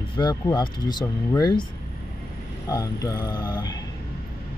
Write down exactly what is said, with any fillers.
The vehicle have to do some raise, and uh,